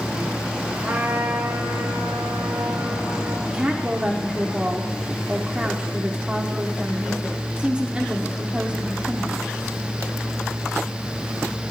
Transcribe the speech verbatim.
Cat rolled up into a ball, or crouched with its paws closed underneath it, seems an emblem of repose and contentment.